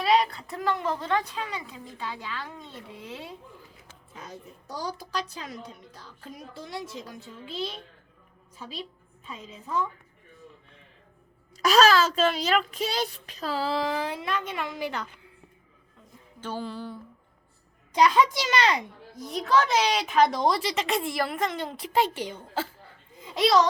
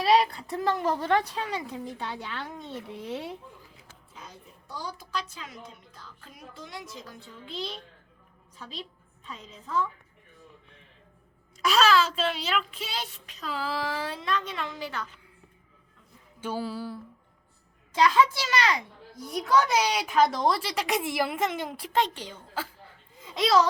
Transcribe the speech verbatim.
같은 방법으로 채우면 됩니다. 양이를 자 이제 또 똑같이 하면 됩니다. 그림 또는 질감 채우기 삽입 파일에서 아 그럼 이렇게 편하게 나옵니다. 종. 자 하지만 이거를 다 넣어줄 때까지 영상 좀 킵할게요. 이거